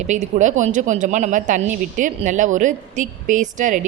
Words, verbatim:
இப்போ இது கூட கொஞ்சம் கொஞ்சமாக நம்ம தண்ணி விட்டு நல்லா ஒரு திக் பேஸ்ட்டாக ரெடி